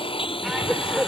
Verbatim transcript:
(no speech)